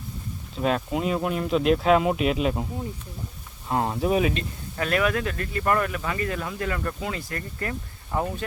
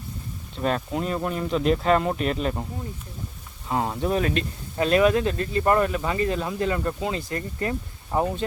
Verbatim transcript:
ભાઈ આ કુણીઓ કુણી એમ તો દેખાય મોટી એટલે કહું હા જો પેલી લેવા જાય તો ડીટલી પાડો એટલે ભાંગી જાય એટલે સમજી લો કે કુણી છે કે કેમ આવું છે